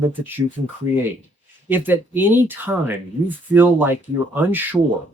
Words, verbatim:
that you can create. If at any time you feel like you're unsure